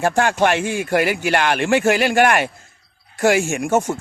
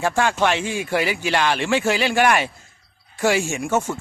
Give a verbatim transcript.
ครับถ้าใครที่เคยเล่นกีฬาหรือไม่เคยเล่นก็ได้เคยเห็นเขาฝึก